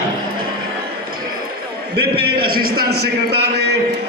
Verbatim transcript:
D P Assistant Secretary